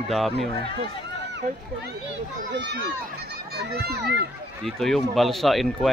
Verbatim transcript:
Dami oh. Dito yung Balsa Inquiry.